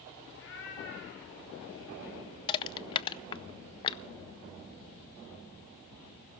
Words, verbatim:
(no speech)